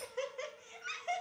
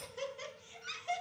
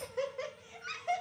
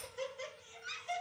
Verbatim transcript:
(no speech)